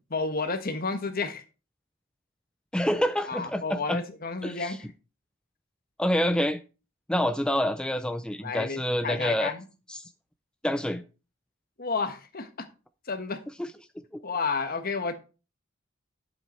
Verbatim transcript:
我我的情况是这样，啊，我我的情况是这样。OK OK， 那我知道了，这个东西应该是那个香水。哇，真的，哇 ，OK， 我